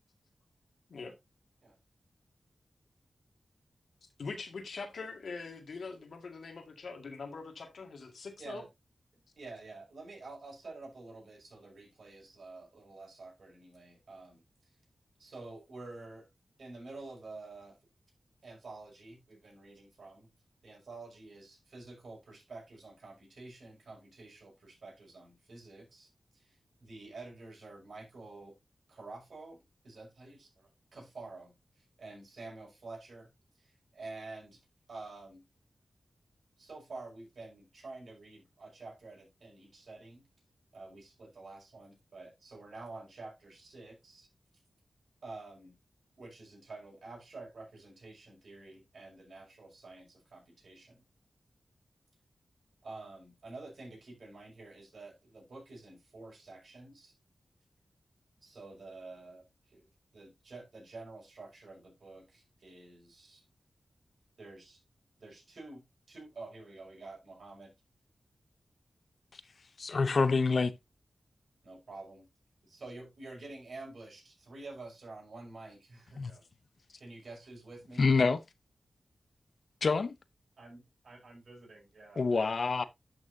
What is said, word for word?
Yeah. Yeah. Which which chapter? Uh, do you know? Remember the name of the chapter? The number of the chapter? Is it six yeah. now? Yeah, yeah. Let me. I'll, I'll set it up a little bit so the replay is uh, a little less awkward anyway. Um, so we're in the middle of a anthology we've been reading from. The anthology is Physical Perspectives on Computation, Computational Perspectives on Physics. The editors are Michael Carafo, is that how you say it? Cafaro, and Samuel Fletcher. And um, so far we've been trying to read a chapter at a, in each setting. Uh, we split the last one, but so we're now on chapter six, um, which is entitled Abstract Representation Theory and the Natural Science of Computation. Um, another thing to keep in mind here is that the book is in four sections. So the, the, the general structure of the book is, there's, there's two, two, oh, here we go, we got Mohammed. Sorry for being late. No problem. So you're, you're getting ambushed. Three of us are on one mic. Can you guess who's with me? No. John? I'm I'm, I'm visiting, yeah. Wow.